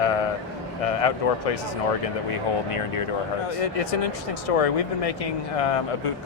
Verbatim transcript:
Uh, uh, outdoor places in Oregon that we hold near and dear to our hearts. It, it's an interesting story. We've been making um, a boot